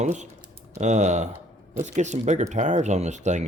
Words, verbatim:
Uh, let's get some bigger tires on this thing.